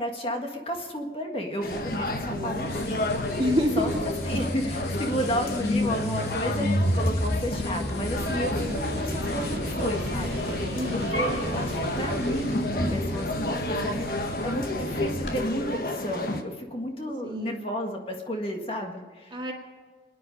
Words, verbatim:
prateada fica super bem. Eu vou comprar essa parte só assim, se mudar o fio, alguma coisa, colocar um fechado. Mas assim, eu foi, sabe? Porque eu acho que pra mim, é muito difícil ter muita opção. Eu fico muito nervosa pra escolher, sabe? Ai,